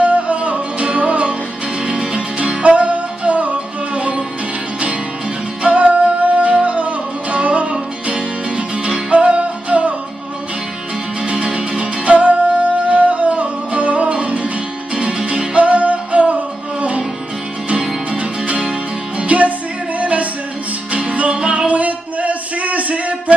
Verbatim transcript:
Guessing innocence, though my witness is here.